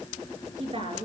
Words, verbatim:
Die Waage